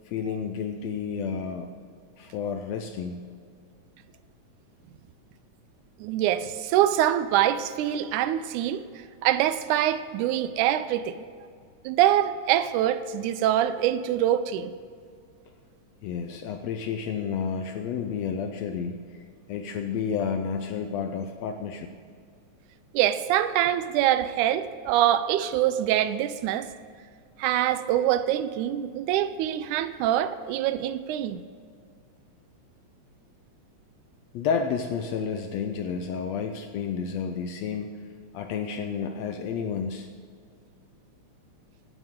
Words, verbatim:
feeling guilty uh, for resting. Yes, so some wives feel unseen uh, despite doing everything. Their efforts dissolve into routine. Yes, appreciation uh, shouldn't be a luxury, it should be a natural part of partnership. Yes, sometimes their health or issues get dismissed as overthinking. They feel unheard even in pain. That dismissal is dangerous. Our wife's pain deserve the same attention as anyone's.